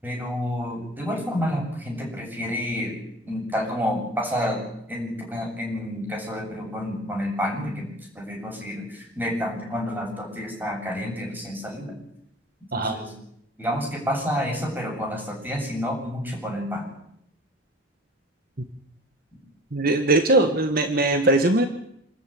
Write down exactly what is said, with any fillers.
Pero de igual forma la gente prefiere, mm, tal como pasa en tu ca- en el caso de Perú con, con el pan, de que pues, prefiere conseguir directamente cuando la tortilla está caliente y recién salida. Ajá. Entonces, digamos que pasa eso, pero con las tortillas y no mucho con el pan. De, de hecho, me, me pareció muy